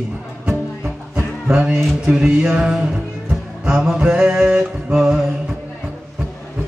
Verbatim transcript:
Running to the yard, I'm a bad boy.